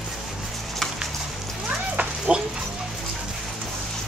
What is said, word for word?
What?